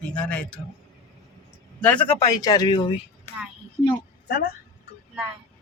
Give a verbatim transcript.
निघाला इथून. जायचं का पायी चारवी ओवी? नाही. चला. नाही.